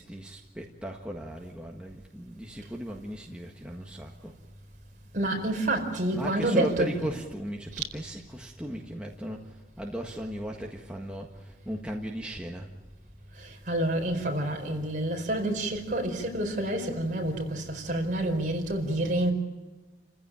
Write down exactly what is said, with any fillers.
spettacolari, guarda, di sicuro i bambini si divertiranno un sacco. Ma infatti ma anche solo detto... per i costumi, cioè tu pensa ai costumi che mettono addosso ogni volta che fanno un cambio di scena. Allora, infatti, guarda, il, la storia del circo, il Cirque du Soleil secondo me ha avuto questo straordinario merito di reimmaginare